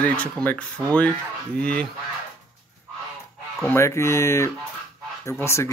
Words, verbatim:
direitinho como é que foi e como é que eu consegui